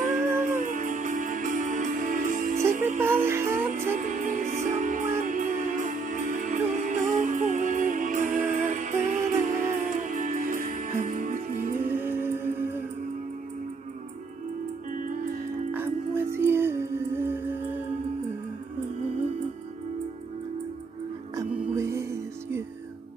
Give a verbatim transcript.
Take me by the hand, take me somewhere now. Don't know who you are, but I'm with you. I'm with you. I'm with you.